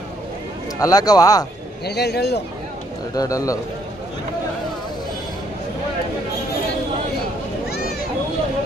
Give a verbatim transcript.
ಅಲ್ಲಕ್ಕವಾ ಎರಡೆರಡಲ್ಲು